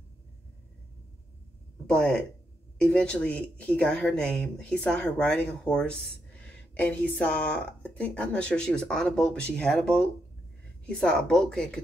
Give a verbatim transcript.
But eventually he got her name. He saw her riding a horse, and he saw, I think, I'm not sure if she was on a boat, but she had a boat. He saw a boat came